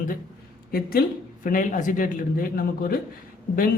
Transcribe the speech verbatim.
வந்து ethyl phenyl அசிட்டேட்டிலிருந்து நமக்கு ஒரு பென்